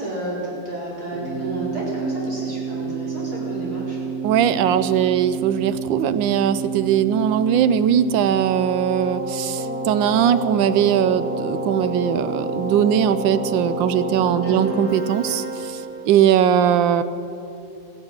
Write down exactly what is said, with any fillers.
Heu, tu as tu as des noms en tête comme ça? Parce que c'est super intéressant ça comme démarche. Ouais, alors j'ai il faut que je les retrouve, mais heu, c'était des noms en anglais, mais oui, tu as, heu, tu en as un qu'on m'avait, heu, d qu'on m'avait, heu, donné en fait, heu, quand j'étais en bilan de compétences et heu